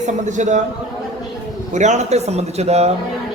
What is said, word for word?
സംബന്ധിച്ചത്? പുരാണത്തെ സംബന്ധിച്ചത്?